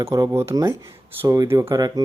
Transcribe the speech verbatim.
కొరవబోతున్నాయి. So ఇది ఒక రకంగా